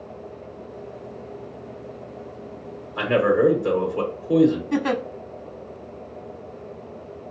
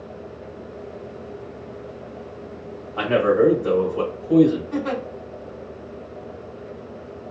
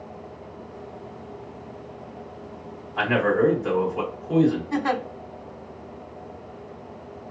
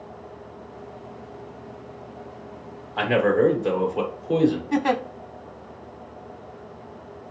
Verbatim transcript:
I never heard, though, of what poison.